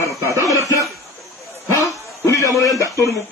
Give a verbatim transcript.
Tahu tak? Ha? Ini dia mana yang tak turun